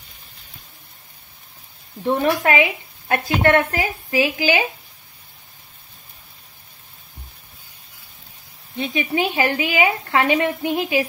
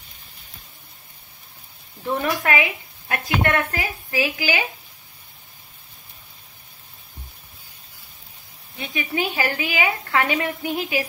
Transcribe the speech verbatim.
दोनों साइड अच्छी तरह से सेक ले। ये जितनी हेल्दी है खाने में उतनी ही टेस्टी